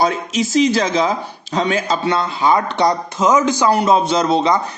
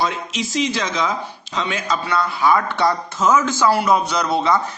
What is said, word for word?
और इसी जगह हमें अपना हार्ट का थर्ड साउंड ऑब्जर्व होगा